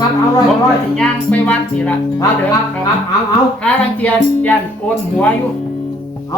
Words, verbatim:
ครับเอาเลยเพราะว่าสิย่างไปวัดนี่ล่ะครับครับครับเอาเอาถ้าลังเกียจยันโกนหัวอยู่